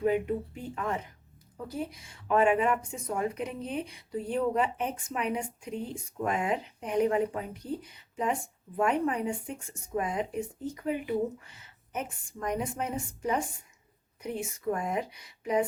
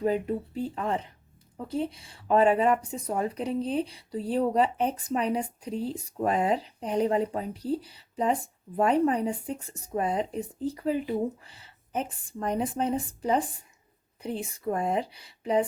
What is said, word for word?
Equal to P R. Okay, और अगर आप इसे सॉल्व करेंगे तो ये होगा एक्स माइनस थ्री स्क्वायर पहले वाले point he plus Y minus six square is equal to x minus minus plus three square plus